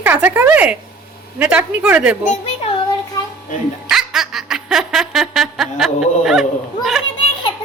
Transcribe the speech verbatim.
কাঁচা খাবে না চাটনি করে দেবো? দেখবি কেমন করে খায়।